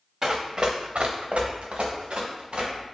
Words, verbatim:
(no speech)